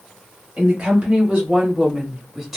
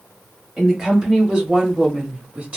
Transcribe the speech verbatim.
In the company was one woman with